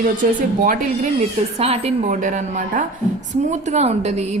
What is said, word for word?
ఇది వచ్చేసి bottle green with satin border అన్నమాట. స్మూత్ గా ఉంటది. ఈ